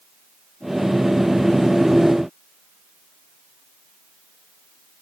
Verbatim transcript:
(no speech)